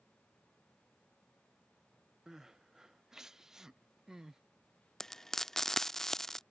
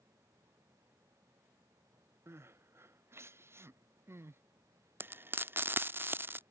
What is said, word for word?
mm